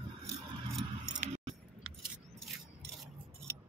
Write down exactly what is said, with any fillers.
(no speech)